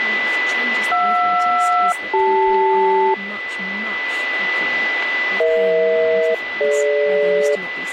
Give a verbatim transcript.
changes that we've noticed is that people are much, much happier with paying more into things where they used to not be